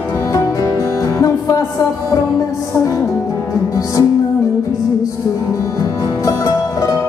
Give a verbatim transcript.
Não faça promessa de amor, senão eu desisto.